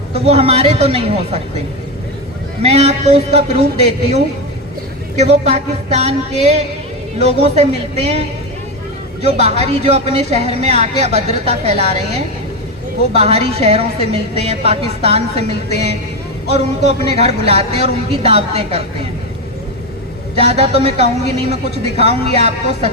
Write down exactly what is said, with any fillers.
तो वो हमारे तो नहीं हो सकते। मैं आपको उसका प्रूफ देती हूँ कि वो पाकिस्तान के लोगों से मिलते हैं जो बाहरी, जो अपने शहर में आके अभद्रता फैला रहे हैं, वो बाहरी शहरों से मिलते हैं, पाकिस्तान से मिलते हैं और उनको अपने घर बुलाते हैं और उनकी दावतें करते हैं। ज़्यादा तो मैं कहूँगी नहीं, मैं कुछ दिखाऊंगी आपको।